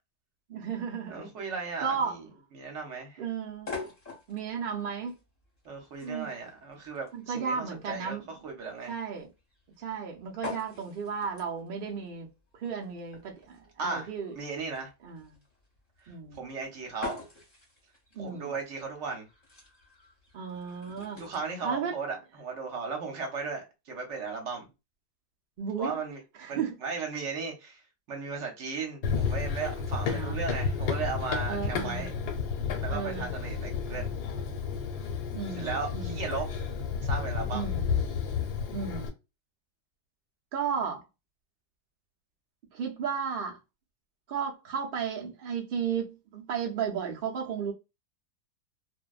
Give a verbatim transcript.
แล้วคุยอะไรอ่ะก็พี่มีแนะนำไหมอืมมีแนะนำไหมเออคุยมันเรื่องอะไรอ่ะก็คือแบบมันก็ยากสิ่งที่เขาสนใจเหมือนกันนะก็ก็คุยไปแล้วไงใช่ใช่มันก็ยากตรงที่ว่าเราไม่ได้มีเพื่อนมีปฏิอ่ะอะไรที่มีไอ้นี่นะอ่าอืมผมมีไอจีเขาอืผมดูไอมจีเขาทุกวันอ๋อทุกครั้งที่เขาแล้วก็โพสต์อ่ะผมก็ดูเขาแล้วผมแคปไว้ด้วยเก็บไว้เป็นอัลบั้มเพบุ้ย ราะว่ามันมีมันไม่มันมีไอ้นี่มันมีภาษาจีนผมไม่ไม่ฟังไม่รู้เรื่องไงผมก็เลยเอามาเออแคปไว้แล้วเอก็ไปทรานสอเลทใน Google อืมเสร็จแล้วอืขี้มเกียจลบสร้างเป็นอัลอืบั้มมอืมก็คิดว่าก็เข้าไปไอจีไปบ่อยๆเขาก็คงรู้